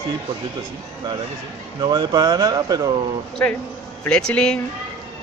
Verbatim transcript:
Sí, por cierto, sí, la verdad que sí. No vale para nada, pero... Sí. Fletchling.